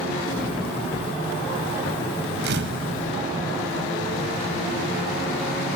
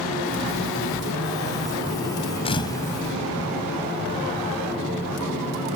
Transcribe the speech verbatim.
(no speech)